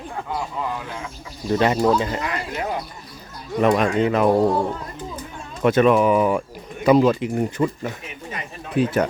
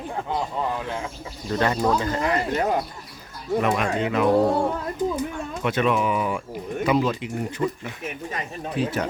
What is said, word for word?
ดูด้านโน้นนะฮะระหว่างนี้เราก็จะรอตำรวจอีกหนึ่งชุดนะที่จะ